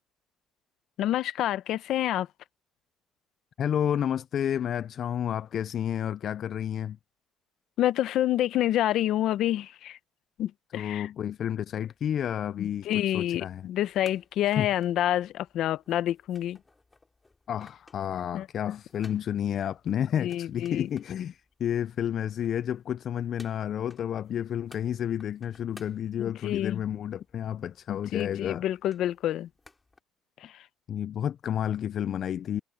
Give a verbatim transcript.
नमस्कार, कैसे हैं आप। हेलो नमस्ते। मैं अच्छा हूँ। आप कैसी हैं और क्या कर रही हैं? मैं तो फिल्म देखने जा रही हूँ अभी। तो कोई फिल्म डिसाइड की या अभी कुछ जी, सोचना है? डिसाइड किया है, अंदाज अपना अपना देखूंगी। आहा, क्या फिल्म चुनी है आपने जी एक्चुअली। जी। ये फिल्म ऐसी है, जब कुछ समझ में ना आ रहा हो तब आप ये फिल्म कहीं से भी देखना शुरू कर दीजिए और थोड़ी देर जी में मूड अपने आप अच्छा हो जी जी, जाएगा। बिल्कुल बिल्कुल। ये बहुत कमाल की फिल्म बनाई थी।